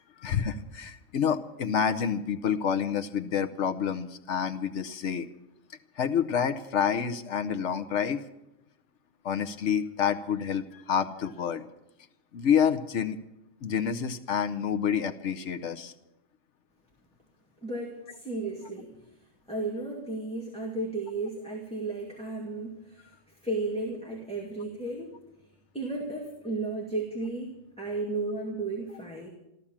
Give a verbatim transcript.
You know, imagine people calling us with their problems and we just say, have you tried fries and a long drive? Honestly, that would help half the world. We are gen- Genesis and nobody appreciate us. But seriously, uh, you know, these are the days I feel like I'm failing at everything, even if logically I know I'm doing fine.